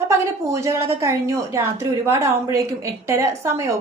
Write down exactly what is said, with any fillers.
അപ്പം അങ്ങനെ പൂജകളൊക്കെ കഴിഞ്ഞു. രാത്രി ഒരുപാടാവുമ്പോഴേക്കും എട്ടര സമയവും.